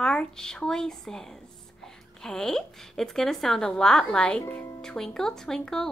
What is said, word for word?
our choices. Okay? It's going to sound a lot like Twinkle, Twinkle,